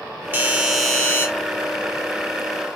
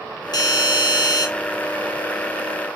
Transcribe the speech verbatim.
(no speech)